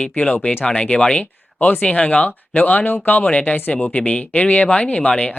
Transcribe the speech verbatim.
ပြုလုပ်ပေးထားနိုင်ခဲ့ပါတယ်။အောက်ဆီဟန်ကလုံအားလုံးကောင်းမွန်တဲ့တိုက်စစ်မှုဖြစ်ပြီး area ဘိုင်းတွေမှာလည်း